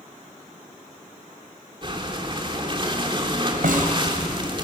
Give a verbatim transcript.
(no speech)